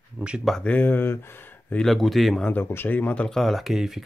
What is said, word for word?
مشيت بحذاه الى كوتي معناتها كل شيء، معناتها لقاها الحكايه فيك